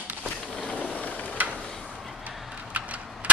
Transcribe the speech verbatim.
(no speech)